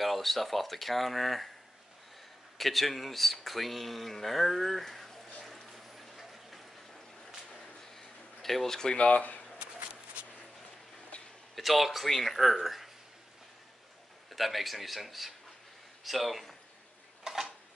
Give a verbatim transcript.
Got all the stuff off the counter. Kitchen's cleaner. Table's cleaned off. It's all cleaner, if that makes any sense. So